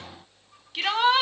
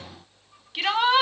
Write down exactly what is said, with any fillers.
Get off!